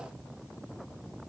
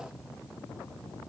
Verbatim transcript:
(no speech)